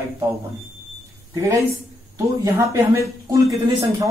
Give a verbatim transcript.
Five thousand. ठीक है guys, तो यहाँ पे हमें कुल कितनी संख्याओं